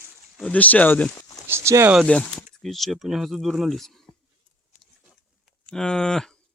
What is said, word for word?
От ще один. Ще один. Скажіть, що я по нього задурно ліз. Е,